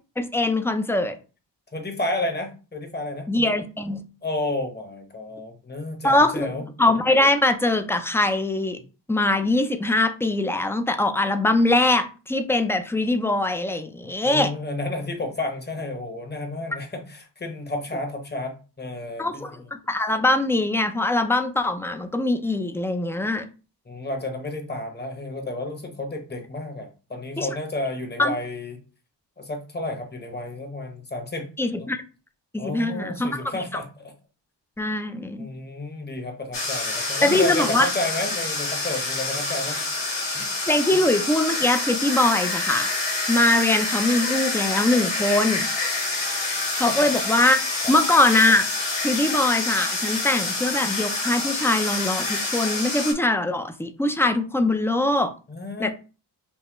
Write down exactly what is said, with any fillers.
years end concert twenty-fiveอะไรนะtwenty-fiveอะไรนะ years end Oh my god เนอะเพแจ๋ราะวว่าคือแจ๋วเขาไม่ได้มาเจอกับใครมายี่สิบห้าปีแล้วตั้งแต่ออกอัลบั้มแรกที่เป็นแบบ Pretty Boy อะไรอย่างเงี้เอยออันนั้นอะที่ผมฟังใช่โอ้โหนานมากนะขึ้นท็อปชาร์ตท็อปชาร์ตเออเขาฟังตั้งแต่อัลบั้มนี้ไงเพราะอัลบั้มต่อมามันก็มีอีกอะไรเงี้ยอืมหลังจากนั้นไม่ได้ตามแล้วเออแต่ว่ารู้สึกเขาเด็กๆมากอ่ะตอนนี้ไม่เขาใช่น่าจะอยู่ในตอนวัยสักเท่าไหร่ครับอยู่ในวัยสักประมาณสามสิบสี่สิบห้าสี่อ๋อสิบห้าเขาสี่มาสิบห้า ตอนนี้สองใช่อืมดีครับประทับใจประทับใจแล้แล้ววมีพี่อะไรจะบอกว่าประทับใจไหมในในคอนเสิร์ตมีอะไรประทับใจไหมเพลงที่หลุยพูดเมื่อกี้ Pretty Boys อะค่ะมาเรียนเขามีลูกแล้วหนึ่งคนเขาก็เลยบอกว่าเมื่อก่อนอะ Pretty Boys อะฉันแต่งเพื่อแบบยกให้ผู้ชายหล่อๆทุกคนไม่ใช่ผู้ชายหล่อๆสิผู้ชายทุกคนบนโลกอ่าแบบ